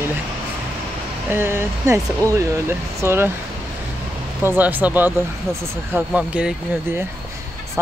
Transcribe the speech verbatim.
Ee, neyse oluyor öyle. Sonra pazar sabahı da nasılsa kalkmam gerekmiyor diye